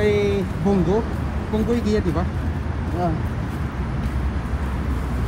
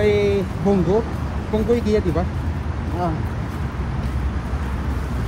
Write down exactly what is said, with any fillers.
Bunggo, bunggo iki ya, Pak.